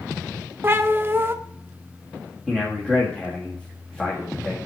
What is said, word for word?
You know, regretted having fight with the